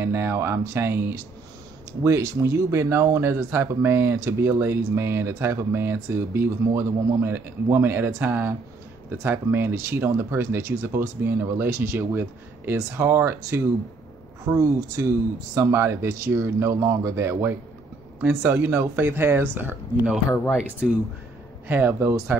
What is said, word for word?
and now I'm changed. Which, when you've been known as the type of man to be a ladies' man, the type of man to be with more than one woman at, woman at a time, the type of man to cheat on the person that you're supposed to be in a relationship with, it's hard to prove to somebody that you're no longer that way. And so, you know, Faith has her, you know, her rights to have those type